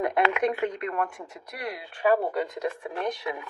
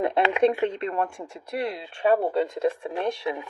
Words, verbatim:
and things that you've been wanting to do, travel, go to destinations,